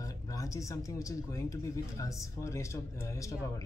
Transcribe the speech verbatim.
Uh, branch is something which is going to be with us for rest of uh, rest yeah. of our life.